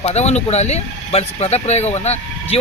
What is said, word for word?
ಪದವನ್ನು ಕೂಡ ಅಲ್ಲಿ ಬಳಸಿ ಪದ ಪ್ರಯೋಗವನ್ನು ಜೀವ